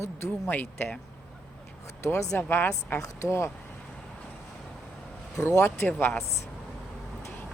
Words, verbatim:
Думайте, хто за вас, а хто проти вас.